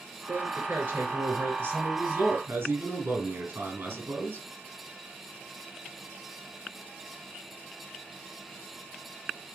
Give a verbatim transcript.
Stands the car taking over at the summer resort has even a lonelier time, I suppose.